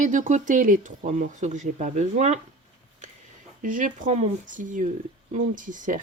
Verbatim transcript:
Je mets de côté les trois morceaux que j'ai pas besoin. Je prends mon petit, euh, mon petit cercle